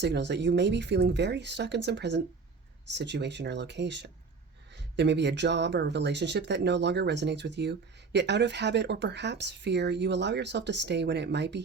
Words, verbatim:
signals that you may be feeling very stuck in some present situation or location. There may be a job or a relationship that no longer resonates with you, yet out of habit or perhaps fear, you allow yourself to stay when it might be